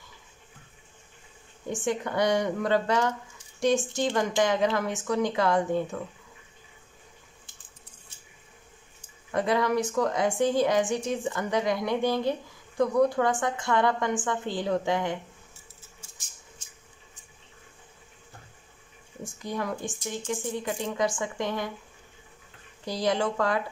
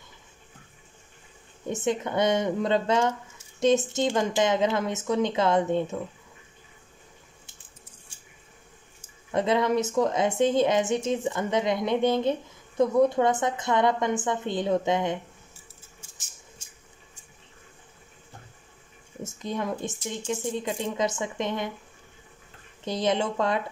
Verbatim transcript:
इससे मुरब्बा टेस्टी बनता है अगर हम इसको निकाल दें तो। अगर हम इसको ऐसे ही एज इट इज़ अंदर रहने देंगे तो वो थोड़ा सा खारापन सा फील होता है। इसकी हम इस तरीके से भी कटिंग कर सकते हैं कि येलो पार्ट